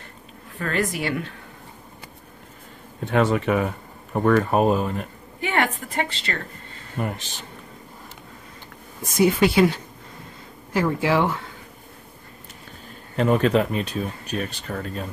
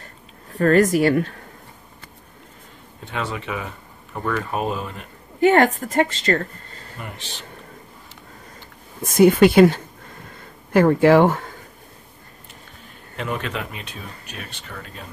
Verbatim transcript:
Virizion. It has like a, a weird hollow in it. Yeah, it's the texture. Nice. Let's see if we can... There we go. And look at that Mewtwo G X card again.